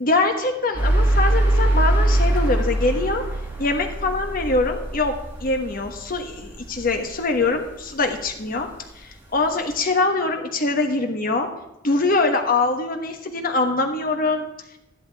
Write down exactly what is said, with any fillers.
Gerçekten ama sadece mesela bazen şey de oluyor. Mesela geliyor, yemek falan veriyorum. Yok, yemiyor. Su içecek, su veriyorum. Su da içmiyor. Ondan sonra içeri alıyorum. İçeri de girmiyor. Duruyor öyle ağlıyor. Ne istediğini anlamıyorum.